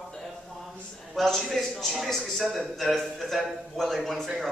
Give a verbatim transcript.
The F-bombs. Well, she basically, she basically said that, that if, if that boy laid one finger